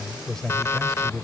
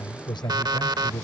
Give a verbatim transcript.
Terus tadi kan sumber